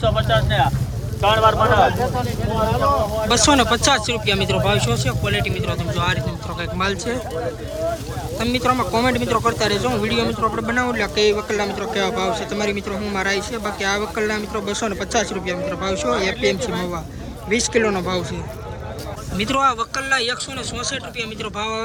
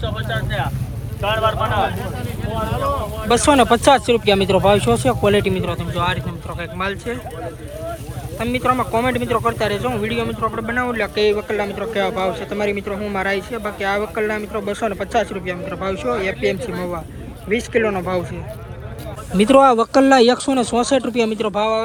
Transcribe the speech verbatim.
બસો ને પચાસ રૂપિયા મિત્રો ભાવ શું છે ક્વોલિટી મિત્રો તમે જો આ રીતે મિત્રો કંઈક માલ છે તમે મિત્રો આમાં કોમેન્ટ મિત્રો કરતા રહેજો વિડીયો મિત્રો આપણે બનાવું એટલે કઈ વકલના મિત્રો કેવા ભાવ છે તમારી મિત્રો હું મારા છે બાકી આ વકલના મિત્રો બસો ને પચાસ રૂપિયા મિત્રો ભાવ છે એપીએમસી મવા વીસ કિલોનો ભાવ છે મિત્રો આ વકલના એકસો ને ચોસઠ રૂપિયા મિત્રો ભાવ